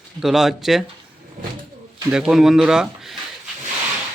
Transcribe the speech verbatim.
তোলা হচ্ছে। দেখুন বন্ধুরা